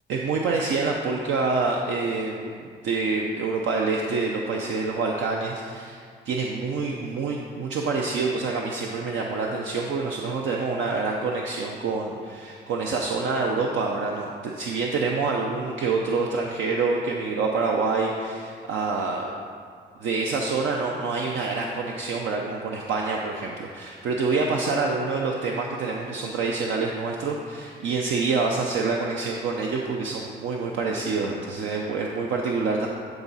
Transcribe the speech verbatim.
Es muy parecida a la polka eh, de Europa del Este, de los países de los Balcanes. Tiene muy, muy, mucho parecido, cosa que a mí siempre me llamó la atención porque nosotros no tenemos una gran conexión con, con esa zona de Europa, ¿verdad? No, te- si bien tenemos algún que otro extranjero que emigró a Paraguay, ah, de esa zona no, no hay una gran conexión, ¿verdad? Como con España, por ejemplo. Pero te voy a pasar algunos de los temas que tenemos que son tradicionales nuestros y enseguida vas a hacer la conexión con ellos porque son muy, muy parecidos. Entonces es muy es muy particular